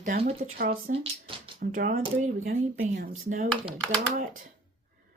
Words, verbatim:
Done with the Charleston. I'm drawing three. We got any bams? No, we got a dot.